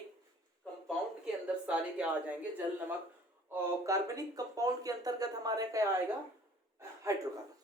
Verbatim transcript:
Compound के अंदर सारे क्या आ जाएंगे, जल, नमक। और कार्बनिक कंपाउंड के अंतर्गत हमारे क्या आएगा, हाइड्रोकार्बन।